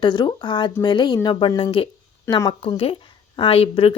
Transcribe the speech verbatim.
ಕಟ್ಟಿದ್ರು. ಆದಮೇಲೆ ಇನ್ನೊಬ್ಬ ಅಣ್ಣಂಗೆ ನಮ್ಮ ಅಕ್ಕಂಗೆ ಆ ಇಬ್ಬರು